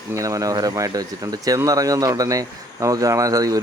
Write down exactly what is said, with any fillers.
ഇങ്ങനെ മനോഹരമായിട്ട് വെച്ചിട്ടുണ്ട്. ചെന്നിറങ്ങുന്ന ഉടനെ നമുക്ക് കാണാൻ സാധിക്കും